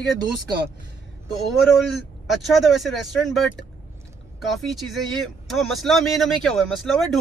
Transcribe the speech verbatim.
के दोस्त का। तो ओवरऑल अच्छा था वैसे रेस्टोरेंट, बट काफी चीजें ये, हाँ मसला मेन हमें क्या हुआ है, मसला हुआ है